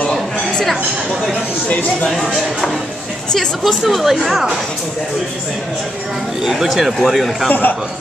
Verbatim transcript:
Sit down. See, it's supposed to look like that. It looks kind of bloody on the camera, but...